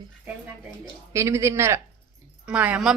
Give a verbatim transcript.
ఎనిమిదిన్నర మా అమ్మ